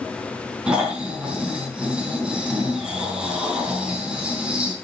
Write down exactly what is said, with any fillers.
(no speech)